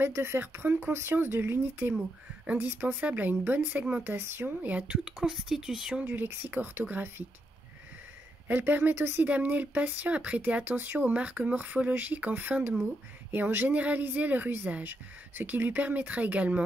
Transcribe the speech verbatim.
de faire prendre conscience de l'unité mot, indispensable à une bonne segmentation et à toute constitution du lexique orthographique. Elles permettent aussi d'amener le patient à prêter attention aux marques morphologiques en fin de mot et en généraliser leur usage, ce qui lui permettra également